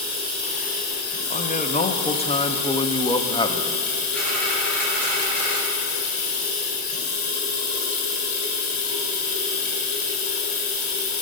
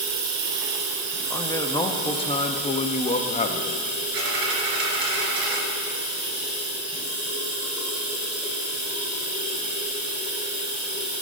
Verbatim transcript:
I had an awful time pulling you up out of it.